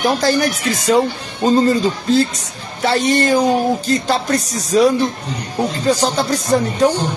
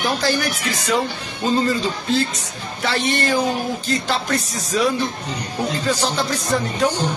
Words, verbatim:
Então tá aí na descrição o número do Pix, tá aí o, o que tá precisando, o que o pessoal tá precisando. Então